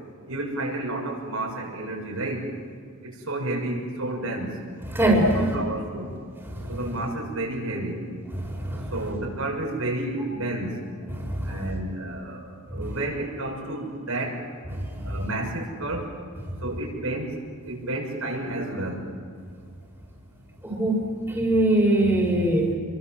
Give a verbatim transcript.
you will find a lot of mass and energy, right? It's so heavy, so dense, Correct. so powerful. So the mass is very heavy. So the curve is very dense, and uh, when it comes to that uh, massive curve, so it bends, it bends time as well. Okay.